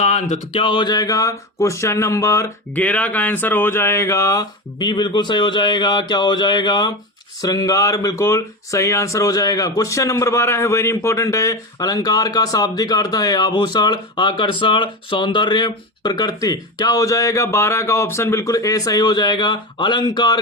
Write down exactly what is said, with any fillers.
शांत, तो क्या हो जाएगा क्वेश्चन नंबर ग्यारह का आंसर हो जाएगा बी, बिल्कुल सही हो जाएगा। क्या हो जाएगा श्रृंगार, बिल्कुल सही आंसर हो जाएगा। क्वेश्चन नंबर बारह है, वेरी इंपॉर्टेंट है। अलंकार का शाब्दिक अर्थ है आभूषण, आकर्षण, सौंदर्य, प्रकृति। क्या हो जाएगा बारह का ऑप्शन बिल्कुल ए सही हो जाएगा। अलंकार